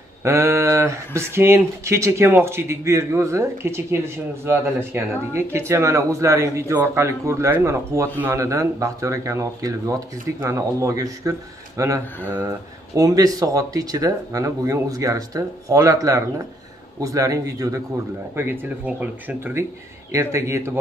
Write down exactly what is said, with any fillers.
Biz keyin kecha kelmoqchi edik bu yerga o'zi. Kecha kelishimiz va'dalashgan edik. Kecha mana o'zlaring video orqali ko'rdilaring, mana Quva tumanidan Baxtiyor akani olib kelib yotkizdik. Mana Allohga shukr. Mana o'n besh soat ichida mana bugun o'zgarishdi. Holatlarini o'zlaring videoda ko'rdilar. Opaga telefon qilib tushuntirdik. Ertaga yetib